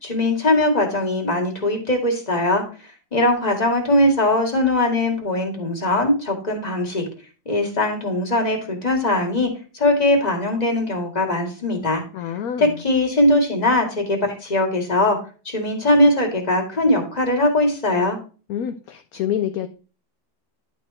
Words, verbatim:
주민 참여 과정이 많이 도입되고 있어요. 이런 과정을 통해서 선호하는 보행 동선, 접근 방식, 일상 동선의 불편사항이 설계에 반영되는 경우가 많습니다. 아, 특히 신도시나 재개발 지역에서 주민 참여 설계가 큰 역할을 하고 있어요. 음, 주민 의견